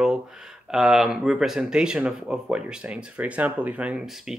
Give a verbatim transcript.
um, representation of, of what you're saying. So for example, if I'm speaking